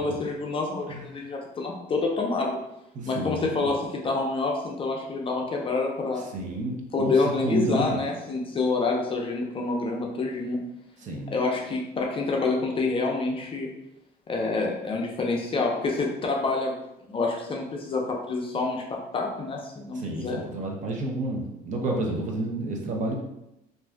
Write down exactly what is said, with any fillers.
Quando eu digo, nossa, a gente já tá toda tomada. Mas como você falou assim que tá home office, então eu acho que ele dá uma quebrada para poder organizar, né, assim, seu horário, sua agenda, cronograma, todinho. Sim. Eu acho que para quem trabalha com T I realmente é, é um diferencial, porque você trabalha, eu acho que você não precisa estar preso só a uma startup, né, se não Sim, quiser. Sim, eu trabalho mais de um ano. Não, por exemplo, eu estou fazendo esse trabalho